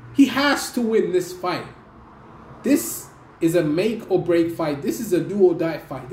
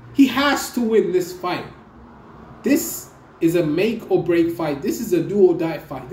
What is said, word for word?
He has to win this fight. This is a make or break fight. This is a do or die fight.